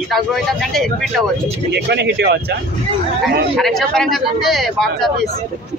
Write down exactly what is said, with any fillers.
తక్కువ అంటే హిట్ అవ్వచ్చు, ఎక్కువనే హిట్ అవ్వచ్చా? కరెక్షన్ పరంగా చూస్తే బాక్స్ ఆఫీస్